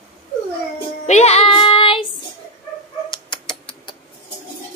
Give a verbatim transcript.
Kuya Ice!